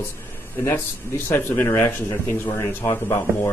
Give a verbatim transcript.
And that's these types of interactions are things we're going to talk about more